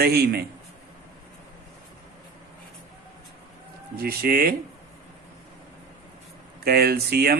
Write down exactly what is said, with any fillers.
दही में, जिसे कैल्शियम